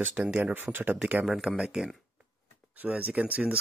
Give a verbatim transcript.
Just in the Android phone, set up the camera and come back in. So as you can see in the